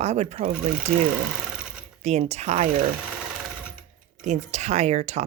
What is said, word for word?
I would probably do the entire, the entire top